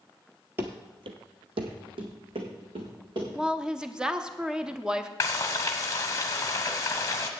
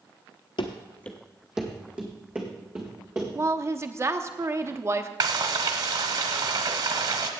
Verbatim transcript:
While his exasperated wife